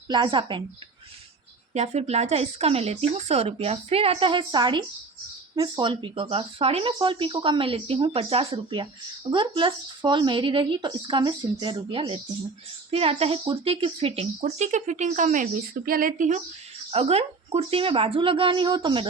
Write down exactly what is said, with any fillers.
Plaza pant या फिर plaza, इसका मैं लेती हूँ सौ रुपया। फिर आता है साड़ी में फॉल पिको का। साड़ी में फॉल पिको का मैं लेती हूँ पचास रुपया। अगर प्लस फॉल मेरी रही तो इसका मैं सितर रुपया लेती हूँ। फिर आता है कुर्ती की फिटिंग। कुर्ती की फिटिंग का मैं बीस रुपया लेती हूँ। अगर कुर्ती में बाजू लगानी हो तो मैं